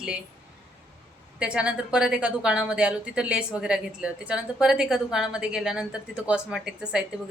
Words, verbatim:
घेतले. त्याच्यानंतर परत एका दुकानामध्ये आलो, तिथं लेस वगैरे घेतलं. त्याच्यानंतर परत एका दुकानामध्ये गेल्यानंतर तिथं कॉस्मेटिकचं साहित्य